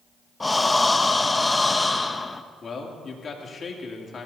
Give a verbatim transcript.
Well, you've got to shake it in time.